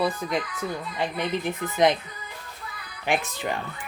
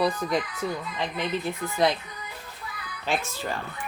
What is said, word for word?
supposed to get two. Like maybe this is like extra.